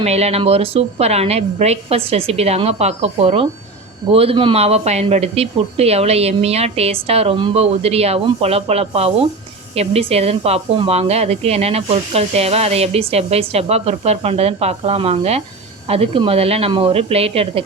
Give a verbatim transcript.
சமையல நம்ம ஒரு சூப்பரான பிரேக்ஃபாஸ்ட் ரெசிபி தாங்க பார்க்க போகிறோம். கோதுமை மாவை பயன்படுத்தி புட்டு எவ்வளோ எம்மியாக டேஸ்ட்டாக ரொம்ப உதிரியாகவும் பொல பொலப்பாகவும் எப்படி செய்கிறதுன்னு பார்ப்போம் வாங்க. அதுக்கு என்னென்ன பொருட்கள் தேவை, அதை எப்படி ஸ்டெப் பை ஸ்டெப்பாக ப்ரிப்பேர் பண்ணுறதுன்னு பார்க்கலாம் வாங்க. அதுக்கு முதல்ல நம்ம ஒரு பிளேட் எடுத்துக்கலாம்.